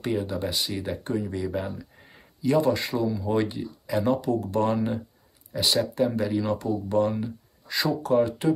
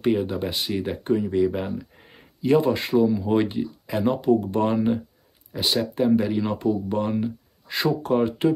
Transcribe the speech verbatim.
példabeszédek könyvében. Javaslom, hogy e napokban, e szeptemberi napokban sokkal több